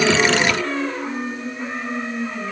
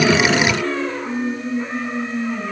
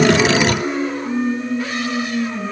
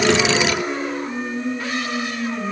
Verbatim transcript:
(no speech)